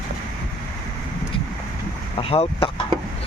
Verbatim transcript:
Ahawtak.